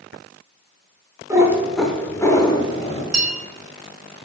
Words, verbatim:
(no speech)